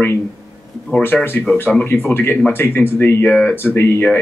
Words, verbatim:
Horus Heresy books. I'm looking forward to getting my teeth into the uh, to the uh,